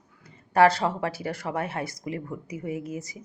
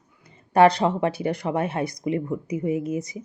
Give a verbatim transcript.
তার সহপাঠীরা সবাই হাই স্কুলে ভর্তি হয়ে গিয়েছে।